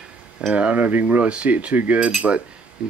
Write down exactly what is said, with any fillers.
Uh, I don't know if you can really see it too good, but you